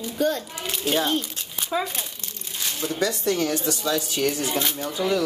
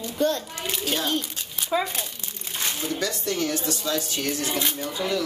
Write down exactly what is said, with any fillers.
good to yeah. eat. Perfect. But the best thing is the sliced cheese is going to melt a little.